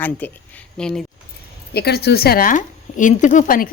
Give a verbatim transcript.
అంతే. నేను ఇక్కడ చూసారా ఇంతకు పనికి